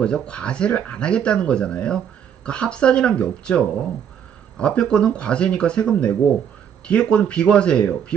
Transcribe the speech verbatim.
거죠. 과세를 안 하겠다는 거잖아요. 그 합산이란 게 없죠. 앞에 거는 과세니까 세금 내고 뒤에 거는 비과세예요.